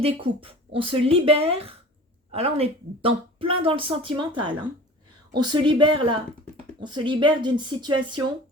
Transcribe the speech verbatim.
découpe, on se libère, alors on est dans, plein dans le sentimental, hein. On se libère là, on se libère d'une situation